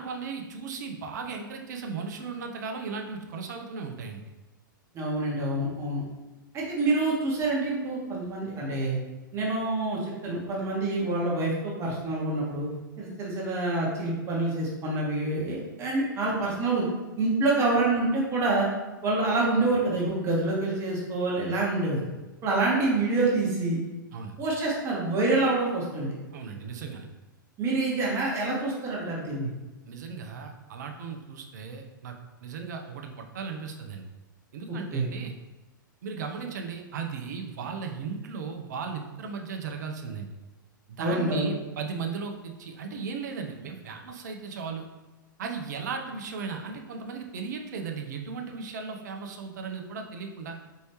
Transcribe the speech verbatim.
వాళ్ళని చూసి బాగా ఎంకరేజ్ చేసే మనుషులున్నంత కాలం ఇలాంటివి కొనసాగుతూనే ఉంటాయండి. అవునండి. అవును. అవును. అయితే మీరు చూసారంటే ఇప్పుడు కొంతమంది అంటే నేను చెప్తాను. కొంతమంది వాళ్ళ వైఫ్‌తో పర్సనల్‌గా ఉన్నప్పుడు చిన్న చిన్న చిన్న చిలిపి పనులు చేసుకున్నవి ఎ అండ్ ఆళ్ళ పర్సనల్ ఇంట్లోకి ఎవరైనా ఉంటే కూడా వాళ్ళు అలా ఉండేవారు కదా! ఇప్పుడు గదిలోకెళ్ళి చేసుకోవాలి ఇలాగ ఉండేవారు. ఇప్పుడు అలాంటి వీడియోలు తీసి అవును. పోస్ట్ చేస్తున్నారు. వైరల్ అవ్వడం కోసమండి. అవునండి. నిజంగానే. మీరు ఇది ఎలా ఎలా చూస్తారంటారు దీన్ని? నిజంగా అలాంటోళ్ళని చూస్తే నాకు నిజంగా ఒకటి కొట్టాలనిపిస్తదండి. ఎందుకంటే ఓకే. అండి, మీరు గమనించండి అది వాళ్ళ ఇంట్లో వాళ్ళిద్దరి మధ్య జరగాల్సిందండి. అవునండి. దాన్ని అవును. పది మందిలోకి తెచ్చి అంటే ఏం లేదండి. మేము ఫేమస్ అయితే చాలు. అది ఎలాంటి విషయమైనా అంటే కొంతమందికి తెలియట్లేదండి. ఎటువంటి విషయాల్లో ఫేమస్ అవుతారనేది కూడా తెలియకుండా